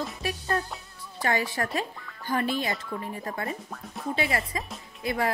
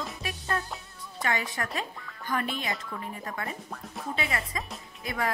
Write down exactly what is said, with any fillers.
প্রত্যেকটা চায়ের সাথে হানি অ্যাড করে নিতে পারেন। ফুটে গেছে, এবার